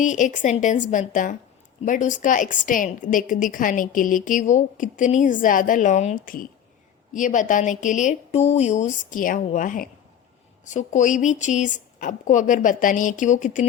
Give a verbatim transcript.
एक सेंटेंस बनता, बट उसका एक्सटेंड देख दिखाने के लिए कि वो कितनी ज़्यादा लॉन्ग थी, ये बताने के लिए टू यूज़ किया हुआ है। सो so, कोई भी चीज़ आपको अगर बतानी है कि वो कितनी